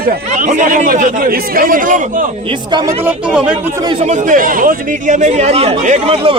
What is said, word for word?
इसका मतलब इसका मतलब तुम हमें कुछ नहीं समझते। रोज मीडिया में भी आ रही है। एक मतलब